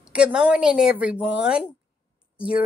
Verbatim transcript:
Good morning, everyone. You're